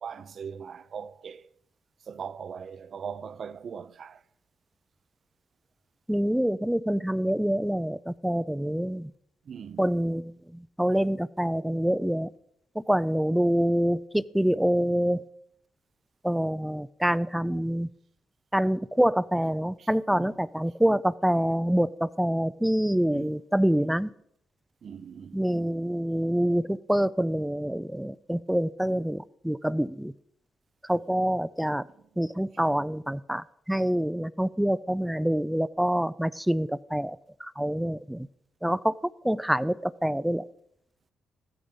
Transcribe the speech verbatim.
ว่านซื้อมาก็เก็บสต็อกเอาไว้แล้วก็ค่อยๆคั่วขายนี่เขามีคนทำเยอะๆเลยกาแฟแบบนี้คนเขาเล่นกาแฟกันเยอะแยะเมื่อก่อนหนูดูคลิปวิดีโอเอ่อการทำการคั่วกาแฟเนาะขั้นตอนตั้งแต่การคั่วกาแฟบดกาแฟที่อยู่กระบี่มั้งมีมียูทูบเบอร์คนหนึ่งเป็นอินฟลูเอนเซอร์นี่แหละอยู่กระบี่เขาก็จะมีขั้นตอนต่างๆให้นักท่องเที่ยวเข้ามาดูแล้วก็มาชิมกาแฟของเขาเนี่ยแล้วก็เขาก็คงขายเม็ดกาแฟด้วยแหละ